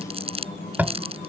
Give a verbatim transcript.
(no speech)